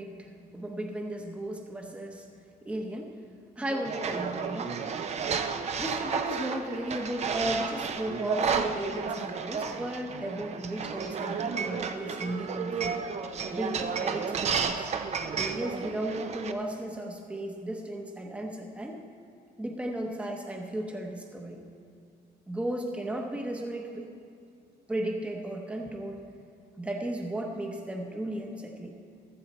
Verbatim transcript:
between this ghost versus alien, I would like to elaborate. This topic is not really about uh, just who wants to aliens and ghosts, but about which also is aliens belong to the vastness of space, distance, and answer, and depend on science and future discovery. Ghosts cannot be resurrected, predicted, or controlled. That is what makes them truly unsettling.